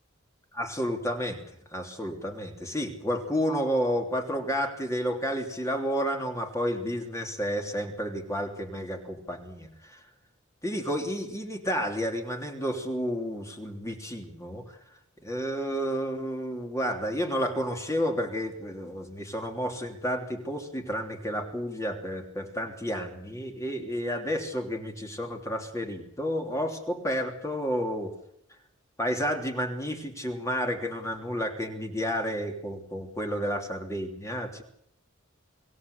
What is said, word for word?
Assolutamente, assolutamente. Sì, qualcuno, quattro gatti dei locali ci lavorano, ma poi il business è sempre di qualche mega compagnia. Ti dico, i- in Italia, rimanendo su- sul vicino, eh, guarda, io non la conoscevo perché eh, mi sono mosso in tanti posti, tranne che la Puglia per, per tanti anni, e, e adesso che mi ci sono trasferito ho scoperto paesaggi magnifici, un mare che non ha nulla che invidiare con, con quello della Sardegna.